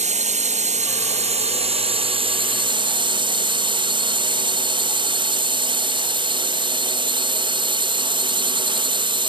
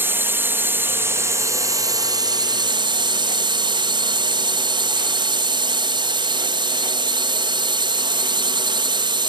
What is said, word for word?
(no speech)